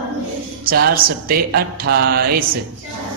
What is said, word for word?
चार सत्ते अट्ठाईस।